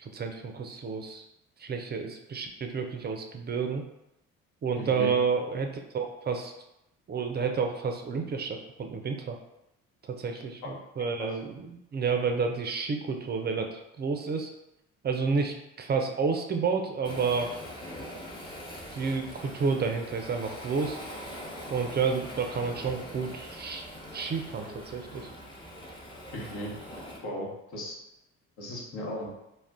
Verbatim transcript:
Prozent von Kosovos Fläche ist besteht wirklich aus Gebirgen. Und Mhm. da hätte es auch fast, oder da hätte auch fast Olympia stattgefunden im Winter. Tatsächlich. Ah, krass. Ähm, ja, weil da die Skikultur relativ groß ist. Also nicht krass ausgebaut, aber die Kultur dahinter ist einfach groß. Und ja, da kann man schon gut Sch- Skifahren tatsächlich. Mhm. Wow, das, das ist mir auch.